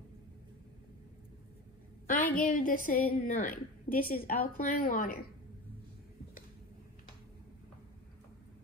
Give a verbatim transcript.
I give this a nine. This is alkaline water.